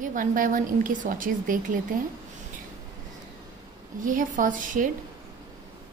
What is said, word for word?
ये one by one इनके swatches देख लेते हैं। ये है फर्स्ट शेड,